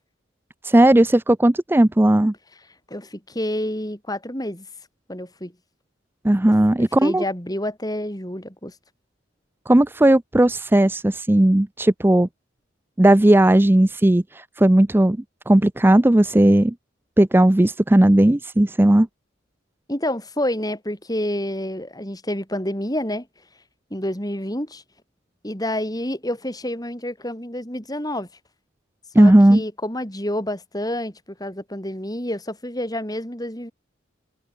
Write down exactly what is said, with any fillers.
Sério? Você ficou quanto tempo lá? Eu fiquei quatro meses quando eu fui. Eu Aham. eu E fiquei de como abril até julho, agosto. como que foi o processo, assim, tipo, da viagem em si? Foi muito complicado você pegar o visto canadense, sei lá? Então, foi, né? Porque a gente teve pandemia, né? Em dois mil e vinte. E daí eu fechei o meu intercâmbio em dois mil e dezenove. Só Aham. que, como adiou bastante por causa da pandemia, eu só fui viajar mesmo em dois mil e vinte.